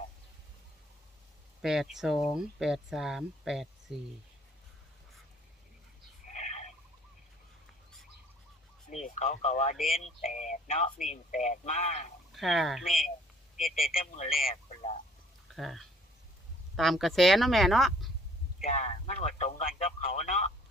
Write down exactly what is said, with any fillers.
แปดสองแปดสามแปดสี่นี่เขาก็ว่าเด่นแปดเนาะวิ่งแปดมากค่ะแม่เฮ็ดแต่แต่มื้อแรกพุ่นล่ะค่ะตามกระแสเนาะแม่เนาะจ้ามันว่าตรงกันกับเขาเนาะ